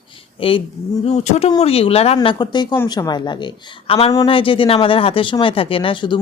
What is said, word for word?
এই ছোটো মুরগিগুলো রান্না করতেই কম সময় লাগে। আমার মনে হয় যেদিন আমাদের হাতে সময় থাকে না, শুধু